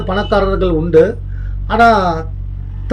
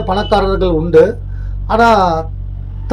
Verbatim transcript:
பணக்காரர்கள் உண்டு. ஆனால்